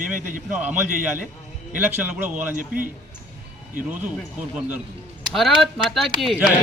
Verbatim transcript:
ఏమైతే చెప్పినా అమలు చేయాలి, ఎలక్షన్లు కూడా పోవాలని చెప్పి ఈరోజు కోరుకోవడం జరుగుతుంది. భారత్ మాతాకి జై.